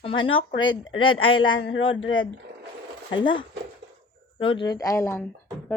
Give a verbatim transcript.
Ang manok, Red, Red Island, Road Red. Hala. Road Red Island.